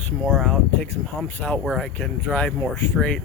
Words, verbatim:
some more out, take some humps out where I can drive more straight.